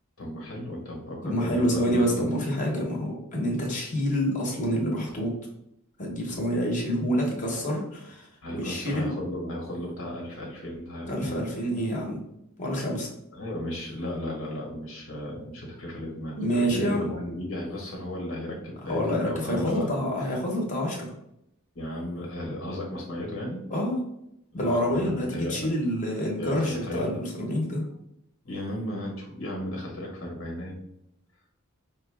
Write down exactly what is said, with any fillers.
طب ما حلو، ثواني بس، طب ما في حاجة، ما هو إن أنت تشيل أصلا اللي محطوط، هتجيب صنايعي يشيلهولك يكسر ويشيل. هيكسر، هياخد له هياخد له بتاع ألف ألفين أنت عارف ألف يعني. ألفين إيه يا عم؟ ولا خمسة؟ أيوة مش لا لا لا لا مش مش التكلفة اللي دماغك ماشي يا الراجل عم. مثلا يجي هيكسر هو اللي هيركب هو اللي فاهمني أو هيركب، هياخد له هو. بتاع هياخد له بتاع عشرة. يا عم آه، قصدك مصنعيته يعني. اه، لا بالعربية اللي هتيجي متهيأ تشيل ال- متهيأ الجرش بتاع متهيأ السيراميك ده. يا عم هنشوف يا عم دخلت لك في أربعينات.